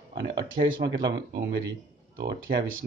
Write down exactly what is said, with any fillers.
અને અઠ્યાવીસમાં કેટલા ઉમેરી તો અઠ્યાવીસ